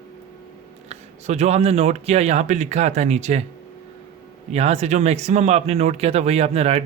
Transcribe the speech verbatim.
सो so, जो हमने note किया यहाँ पे लिखा आता है नीचे, यहाँ से जो मैक्सिमम आपने नोट किया था वही आपने राइट